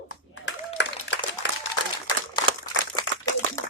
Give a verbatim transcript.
Thank you.